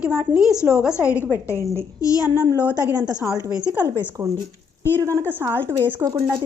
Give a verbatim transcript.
వాటిని స్లోగా సైడ్కి పెట్టేయండి. ఈ అన్నంలో తగినంత సాల్ట్ వేసి కలిపేసుకోండి. మీరు కనుక సాల్ట్ వేసుకోకుండా